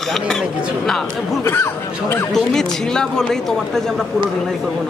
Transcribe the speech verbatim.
জানি না কিছু না ভুল তুমি ছিলা বলেই তোমারটা যে আমরা পুরো রিলাই করব না